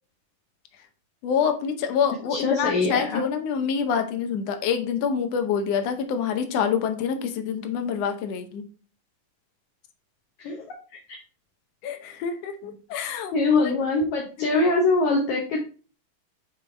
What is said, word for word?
वो अपनी च वो वो अच्छा, इतना सही अच्छा है है कि वो हाँ। ना अपनी मम्मी की बात ही नहीं सुनता। एक दिन तो मुंह पे बोल दिया था कि तुम्हारी चालूपंथी ना किसी दिन तुम्हें मरवा के रहेगी। हे वो भगवान, बच्चे भी ऐसे बोलते हैं कि